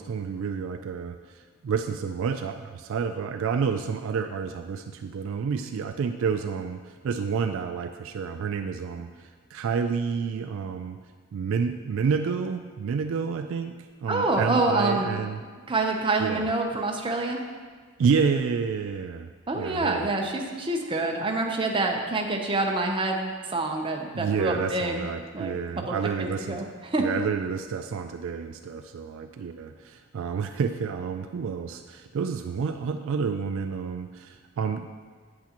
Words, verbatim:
someone who really like uh, listens to much outside of it. Like, I know there's some other artists I've listened to, but um, let me see. I think there's um there's one that I like for sure. Her name is um Kylie um Min Minogue Minogue I think. Um, oh oh um, Kylie Kylie yeah. Minogue from Australia. Yeah. Oh yeah, yeah, yeah, she's she's good. I remember she had that "Can't Get You Out of My Head" song that that blew up big. Like, yeah, a couple I literally listened. To, yeah, I literally listened to that song today and stuff. So like, yeah. Um, um, who else? There was this one other woman. Um, um,